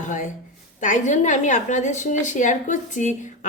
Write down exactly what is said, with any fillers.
হয়। তাই জন্য আমি আপনাদের সঙ্গে শেয়ার করছি